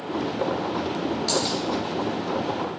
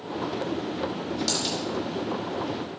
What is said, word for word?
(no speech)